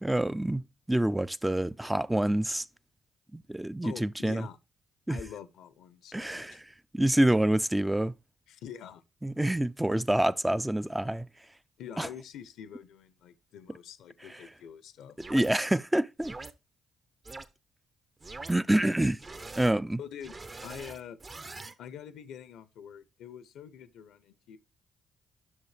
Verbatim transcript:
Um, you ever watch the Hot Ones uh, Oh, YouTube channel? yeah. I love hot ones. You see the one with Steve-O? Yeah. He pours the hot sauce in his eye. Dude, I always see Steve-O doing like the most like ridiculous stuff. Yeah. Um, Well, dude, I uh I gotta be getting off to work. It was so good to run into you.